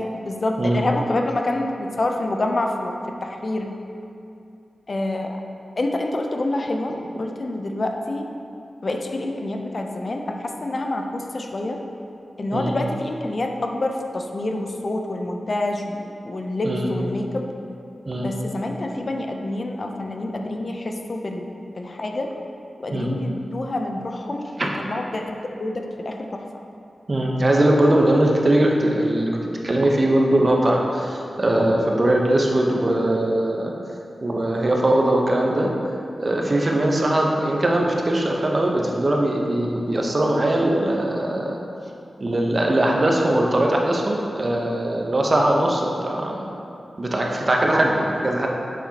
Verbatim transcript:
بالظبط الارهاب امم والكباب لما كان بيتصور في المجمع في, في التحرير. آه، انت انت قلت جمله حلوه، قلت ان دلوقتي ما بقتش فيه الامكانيات بتاعت زمان. انا حاسه انها معكوسه شويه، ان هو دلوقتي فيه امم امكانيات اكبر في التصوير والصوت والمونتاج واللبس والميك اب، بس امم زمان كان في بني ادمين او فنانين قادرين يحسوا بال- بالحاجه وقادرين امم يدوها من روحهم ويطلعوا بجد برودكت في الاخر تحفه. امم عايز اقول لك برضه من ضمن الكتاب اللي كنت اللي كنت بتتكلمي فيه برضه اللي هو بتاع آه، فبراير الاسود و... وهي فوضى والكلام ده. آه، في فيلمين الصراحه يمكن انا ما بفتكرش افلام قوي، بس دول بي... بي... بيأثروا معايا ل- ل- لأحداثهم ولطريقة أحداثهم. آه، اللي هو ساعة ونص بتاع بتاع بتاع كده حاجة كذا حاجة